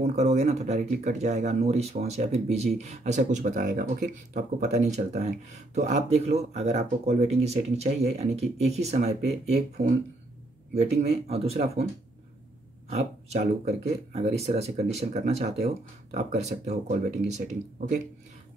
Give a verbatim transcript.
Phone करोगे ना तो डायरेक्टली कट जाएगा, नो रिस्पॉन्स या फिर बिजी ऐसा कुछ बताएगा। ओके, तो आपको पता नहीं चलता है। तो आप देख लो, अगर आपको कॉल वेटिंग की सेटिंग चाहिए, यानी कि एक ही समय पे एक फ़ोन वेटिंग में और दूसरा फ़ोन आप चालू करके अगर इस तरह से कंडीशन करना चाहते हो तो आप कर सकते हो कॉल वेटिंग की सेटिंग। ओके।